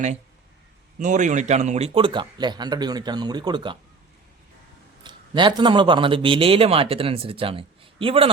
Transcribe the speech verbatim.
നൂറ് യൂണിറ്റ് ആണെന്നും കൂടി കൊടുക്കാം അല്ലേ, ഹൺഡ്രഡ് യൂണിറ്റ് ആണെന്നും കൂടി കൊടുക്കാം. നേരത്തെ നമ്മൾ പറഞ്ഞത് വിലയിലെ മാറ്റത്തിനനുസരിച്ചാണ്. ഇവിടെ